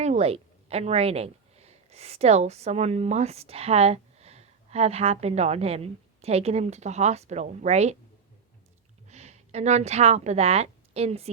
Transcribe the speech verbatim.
very late and raining. Still, someone must ha- have happened on him, taken him to the hospital, right? And on top of that, in